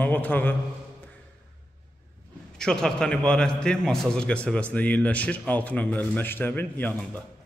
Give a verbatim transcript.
Otağı iki otaqdan ibarətdir. Masazır qəsəbəsində yerləşir. altı nömrəli məktəbin yanında.